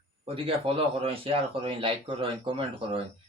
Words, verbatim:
গতিকে ফলো করেন, শেয়ার করেন, লাইক করেন, কমেন্ট করেন।